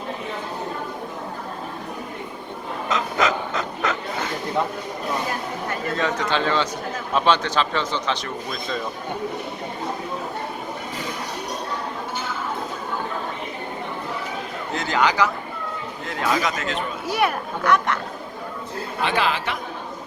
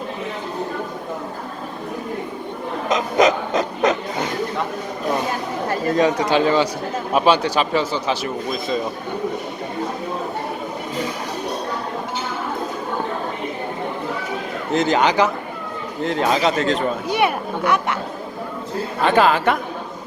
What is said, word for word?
어, 애기한테 달려가서 아빠한테 잡혀서 다시 오고 있어요. 얘리 아가? 얘리 아가 되게 좋아해. 예, 아가. 아가 아가?